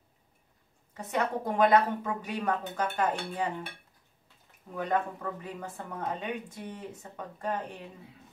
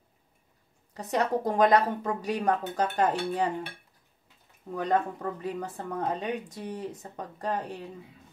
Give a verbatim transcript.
Kasi ako kung wala akong problema kung kakain yan. Kung wala akong problema sa mga allergy, sa pagkain.